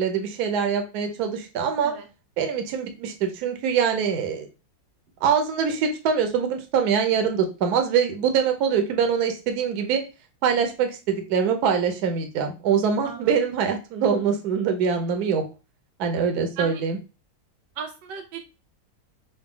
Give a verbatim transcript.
bir şeyler yapmaya çalıştı ama Evet. benim için bitmiştir. Çünkü, yani, eee, ağzında bir şey tutamıyorsa bugün tutamayan yarın da tutamaz ve bu demek oluyor ki ben ona istediğim gibi paylaşmak istediklerimi paylaşamayacağım. O zaman benim Anladım. hayatımda olmasının da bir anlamı yok. Hani, öyle Yani söyleyeyim. aslında bir